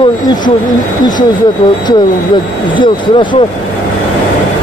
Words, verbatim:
Еще, еще из этого, что, сделать хорошо.